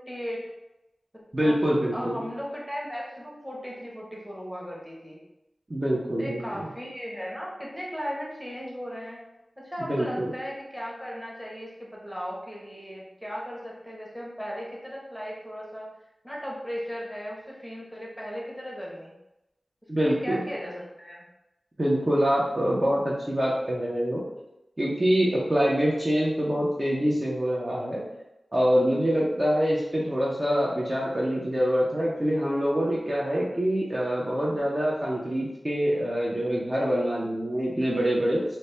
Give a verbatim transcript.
तो बिल्कुल, अ, बिल्कुल, हम लोग के time maximum forty three forty four हुआ करती थी। बिल्कुल, तो ये बिल्कुल, काफी है ना, कितने क्लाइमेट चेंज हो रहे हैं। अच्छा, आपको बिल्कुल। लगता है कि क्या करना चाहिए इसके बदलाव के लिए, क्या कर सकते हैं, जैसे हम पहले की तरह लाइफ थोड़ा सा ना टेम्परेचर है उससे फील करे पहले की तरह गर्मी, उसके लिए क्या बिल्कुल, किया जा सकता है? बिल्कुल, आप बहुत अच्छी बात कह रहे हो, क्योंकि क्लाइमेट चेंज तो बहुत तेजी से हो रहा है। और मुझे लगता है इस पे थोड़ा सा विचार करने की जरूरत है। एक्चुअली हम लोगों ने क्या है कि अ, बहुत ज्यादा कंक्रीट के अ, जो है घर बनवा लिए हैं इतने बड़े बड़े,